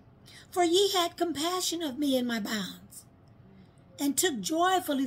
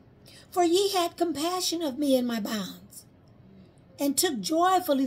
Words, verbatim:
For ye had compassion of me in my bonds, and took joyfully